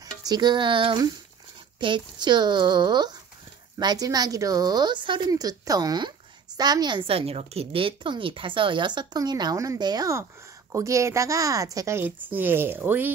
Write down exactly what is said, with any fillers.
지금 배추 마지막으로 서른두 통 싸면서 이렇게 네 통이 다섯 여섯 통이 나오는데요. 거기에다가 제가 예지에 오일